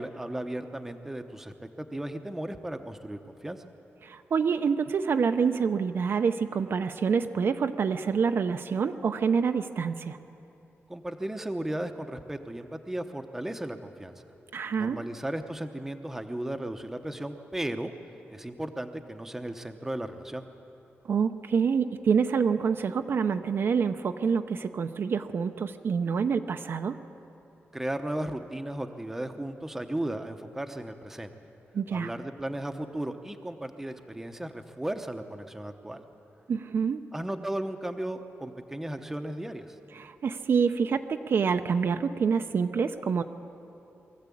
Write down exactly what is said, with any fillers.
Habla abiertamente de tus expectativas y temores para construir confianza. Oye, entonces hablar de inseguridades y comparaciones puede fortalecer la relación o genera distancia. Compartir inseguridades con respeto y empatía fortalece la confianza. Ajá. Normalizar estos sentimientos ayuda a reducir la presión, pero es importante que no sean el centro de la relación. Ok, ¿y tienes algún consejo para mantener el enfoque en lo que se construye juntos y no en el pasado? Crear nuevas rutinas o actividades juntos ayuda a enfocarse en el presente. Ya. Hablar de planes a futuro y compartir experiencias refuerza la conexión actual. Ujú. ¿Has notado algún cambio con pequeñas acciones diarias? Sí, fíjate que al cambiar rutinas simples como